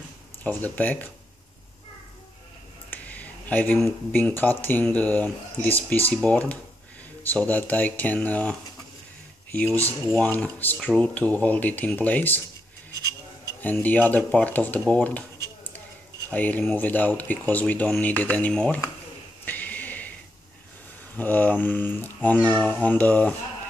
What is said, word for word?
of the pack. I've been cutting uh, this P C board so that I can uh, use one screw to hold it in place, and the other part of the board I remove it out because we don't need it anymore. Um, on uh, on the